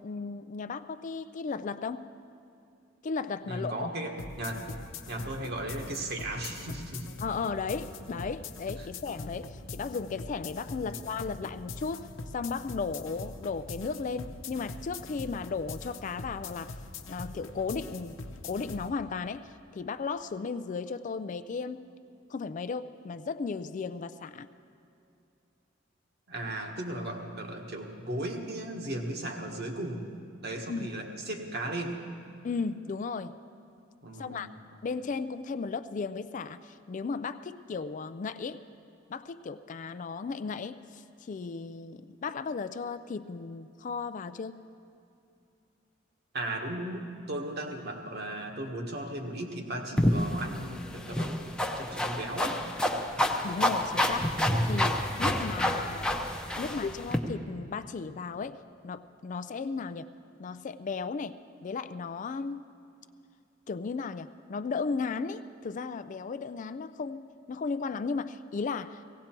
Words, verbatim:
Ừm, nhà bác có cái cái lật lật không? Cái lật lật Ừ, mà lộ. có cái nhà nhà tôi hay gọi đấy là cái xẻng. Ờ ờ đấy, đấy, đấy cái xẻng đấy thì bác dùng cái xẻng để bác lật qua lật lại một chút, xong bác đổ đổ cái nước lên. Nhưng mà trước khi mà đổ cho cá vào hoặc là à, kiểu cố định cố định nó hoàn toàn ấy, thì bác lót xuống bên dưới cho tôi mấy cái, không phải mấy đâu mà rất nhiều giềng và sả. À, tức là gọi gọi là kiểu gối cái giềng cái sả ở dưới cùng đấy, Ừ. xong thì lại xếp cá lên. Ừ, đúng rồi. Ừ. Xong là bên trên cũng thêm một lớp giềng với sả. Nếu mà bác thích kiểu ờ, ngậy ấy, bác thích kiểu cá nó ngậy ngậy ấy, thì bác đã bao giờ cho thịt kho vào chưa? À đúng, đúng, đúng. Tôi cũng đang định bảo là tôi muốn cho thêm một ít thịt ba chỉ vào ăn để cho nó cho, cho nó béo ấy. Đúng rồi, chính xác. Thì lúc mà lúc mà cho thịt ba chỉ vào ấy, nó nó sẽ nào nhỉ? Nó sẽ béo này, với lại nó kiểu như nào nhỉ? Nó đỡ ngán ấy. Thực ra là béo ấy đỡ ngán, nó không nó không liên quan lắm, nhưng mà ý là